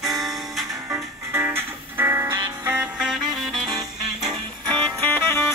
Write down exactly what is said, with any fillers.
(no speech)